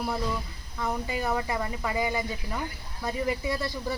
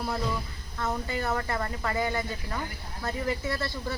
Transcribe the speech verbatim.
ఉంటాయి కాబట్టి అవన్నీ పడేయాలని చెప్పినాం. మరియు వ్యక్తిగత శుభ్రత